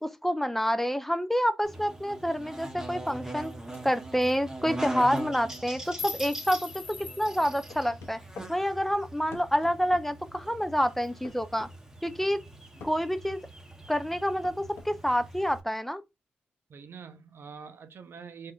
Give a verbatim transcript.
उसको मना रहे हैं। हम भी आपस में अपने घर में जैसे कोई फंक्शन करते हैं, कोई त्योहार मनाते हैं, तो सब एक साथ होते हैं तो कितना ज्यादा अच्छा लगता है। वहीं अगर हम मान लो अलग अलग हैं तो कहाँ मजा आता है इन चीजों का, क्योंकि कोई भी चीज करने का मजा तो सबके साथ ही आता है ना। वही ना। आ, अच्छा मैं ये